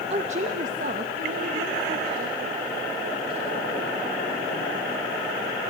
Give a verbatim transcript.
Oh, Jean herself.